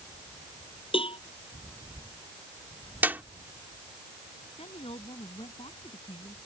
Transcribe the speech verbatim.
Send the old woman went back to the kingdom